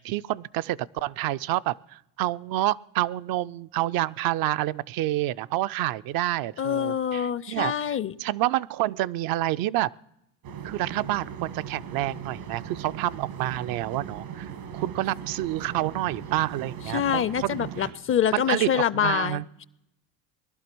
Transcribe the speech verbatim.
ที่คนเกษตรกรไทยชอบแบบเอาเงาะเอานมเอายางพาราอะไรมาเทนะเพราะว่าขายไม่ได้อะเธอเนี่ยฉันว่ามันควรจะมีอะไรที่แบบคือรัฐบาลควรจะแข็งแรงหน่อยนะคือเขาทำออกมาแล้วอะเนาะคุณก็รับซื้อเขาหน่อยป้าอะไรอย่างเงี้ยใช่น่าจะแบบรับซื้อแล้วก็มาช่วยระบาย